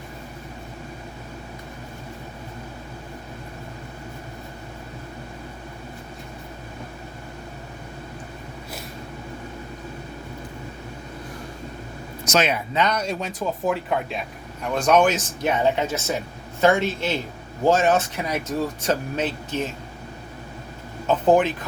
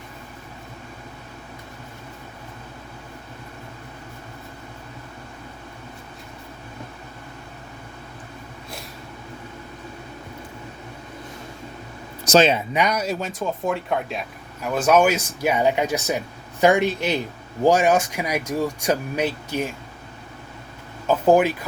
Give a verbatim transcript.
So yeah, now it went to a forty card deck. I was always, yeah, like I just said, thirty-eight. What else can I do to make it a forty card?